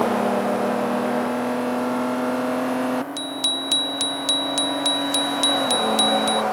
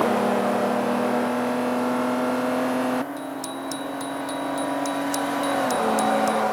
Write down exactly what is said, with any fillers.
(no speech)